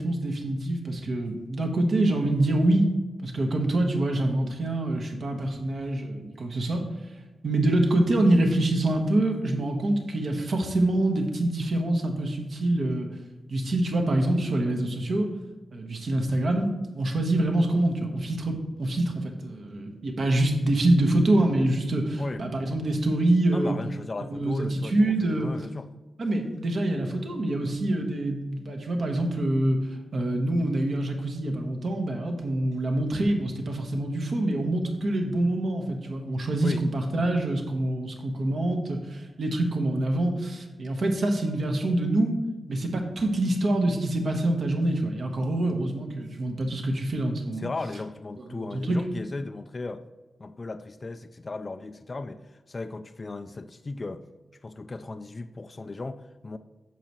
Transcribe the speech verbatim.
réponse définitive parce que d'un côté, j'ai envie de dire oui, parce que comme toi, tu vois, j'invente rien, je suis pas un personnage, quoi que ce soit. Mais de l'autre côté, en y réfléchissant un peu, je me rends compte qu'il y a forcément des petites différences un peu subtiles euh, du style, tu vois, par exemple, sur les réseaux sociaux, euh, du style Instagram, on choisit vraiment ce qu'on montre, tu vois, on filtre, on filtre en fait. Il n'y a pas juste des fils de photos, hein, mais juste, ouais. bah, par exemple, des stories, euh, non, bah, choisir la photo, nos attitudes. Euh, ouais, bien sûr. Ah, mais déjà, il y a la photo, mais il y a aussi euh, des... Bah, tu vois, par exemple, euh, euh, nous, on a eu un jacuzzi il n'y a pas longtemps, bah, hop, on l'a montré, bon, c'était pas forcément du faux, mais on montre que les bons moments, en fait, tu vois. On choisit oui. ce qu'on partage, ce qu'on, ce qu'on commente, les trucs qu'on met en avant. Et en fait, ça, c'est une version de nous, mais c'est pas toute l'histoire de ce qui s'est passé dans ta journée, tu vois. Et encore heureux, heureusement que tu montres pas tout ce que tu fais dans ton... C'est rare, les gens qui montrent tout. Hein. Il y a des gens qui essayent de montrer un peu la tristesse, et cetera, de leur vie, et cetera. Mais c'est vrai, quand tu fais une statistique, je pense que quatre-vingt-dix-huit pour cent des gens montrent